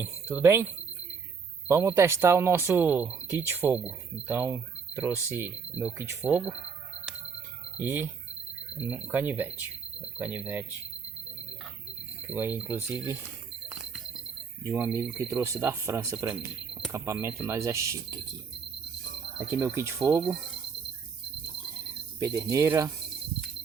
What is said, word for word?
Tudo bem? Vamos testar o nosso kit fogo. Então trouxe meu kit fogo e um canivete. O canivete que eu inclusive de um amigo que trouxe da França para mim. O acampamento nós é chique aqui. Aqui meu kit fogo, pederneira,